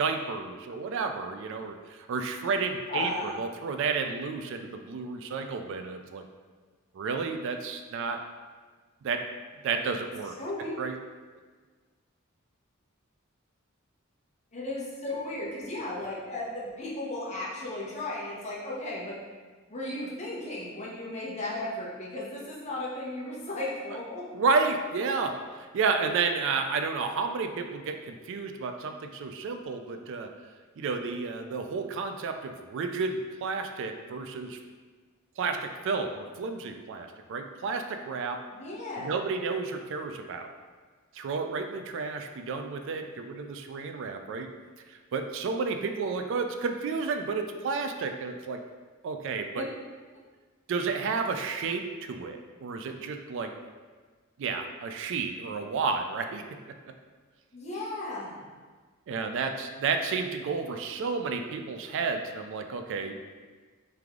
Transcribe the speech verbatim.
diapers or whatever, you know, or, or shredded paper. They'll throw that in loose into the blue recycle bin. And it's like, really? That's not that that doesn't It's work, so weird. right? It is so weird because yeah, like uh, the people will actually try, and it's like, okay, but were you thinking when you made that effort? Because this is not a thing you recycle. Right, yeah. Yeah, and then, uh, I don't know how many people get confused about something so simple, but, uh, you know, the, uh, the whole concept of rigid plastic versus plastic film or flimsy plastic, right? Plastic wrap, Yeah. nobody knows or cares about. Throw it right in the trash, be done with it, get rid of the saran wrap, right? But so many people are like, "Oh, it's confusing, but it's plastic," and it's like, "Okay, but does it have a shape to it, or is it just like, yeah, a sheet or a wad, right?" Yeah. And that's that seemed to go over so many people's heads, and I'm like, "Okay,